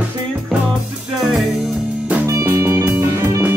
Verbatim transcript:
Come today.